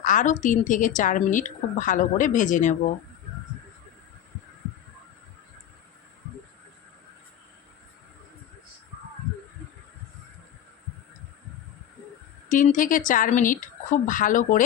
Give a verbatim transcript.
আরও তিন থেকে চার মিনিট খুব ভালো করে ভেজে নেব। তিন থেকে চার মিনিট খুব ভালো করে